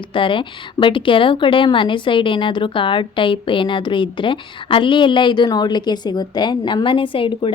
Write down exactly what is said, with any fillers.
ಇರ್ತಾರೆ. ಬಟ್ ಕೆಲವು ಕಡೆ ಮನೆ ಸೈಡ್ ಏನಾದರೂ ಕಾಡು ಟೈಪ್ ಏನಾದರೂ ಇದ್ದರೆ ಅಲ್ಲಿ ಎಲ್ಲ ಇದು ನೋಡಲಿಕ್ಕೆ ಸಿಗುತ್ತೆ. ನಮ್ಮನೆ ಸೈಡ್ ಕೂಡ